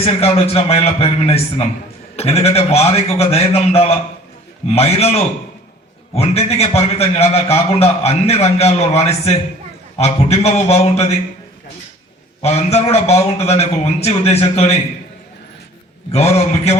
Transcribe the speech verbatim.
Ration card వచ్చిన మహిళల పేరు మీద ఇస్తున్నాం. ఎందుకంటే వారికి ఒక ధైర్యం ఉండాలా. మహిళలు ఒంటింటికే పరిమితం కాకుండా అన్ని రంగాల్లో రాణిస్తే ఆ కుటుంబము బాగుంటుంది, వాళ్ళందరూ కూడా బాగుంటుందనే ఒక మంచి ఉద్దేశంతో గౌరవ ముఖ్యమంత్రి